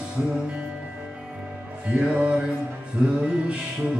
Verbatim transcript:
fiarem të shumë